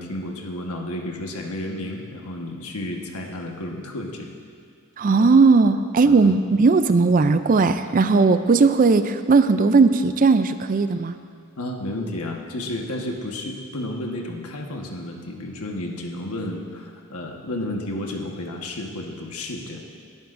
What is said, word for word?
听过，就是我脑子里比如说想一个人名，然后你去猜他的各种特质。哦，哎，我没有怎么玩儿过哎，然后我估计会问很多问题，这样也是可以的吗？啊，没问题啊，就是但是不是不能问那种开放性的问题，比如说你只能问，呃，问的问题我只能回答是或者不是这样。